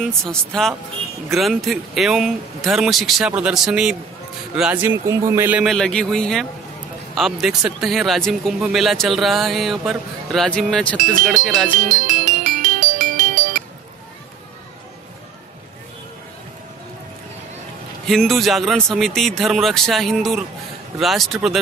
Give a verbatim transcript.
संस्था ग्रंथ एवं धर्म शिक्षा प्रदर्शनी राजिम कुंभ मेले में लगी हुई है। आप देख सकते हैं राजिम कुंभ मेला चल रहा है यहाँ पर राजिम में, छत्तीसगढ़ के राजिम में। हिंदू जागरण समिति, धर्म रक्षा, हिंदू राष्ट्र प्रदर्शनी